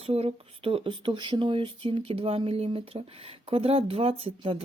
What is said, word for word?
сорок з товщиною стінки два міліметри, квадрат двадцять на